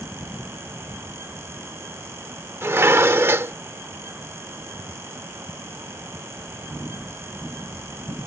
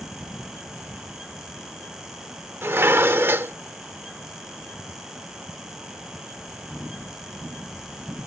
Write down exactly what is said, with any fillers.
(no speech)